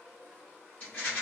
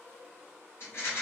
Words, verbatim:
(no speech)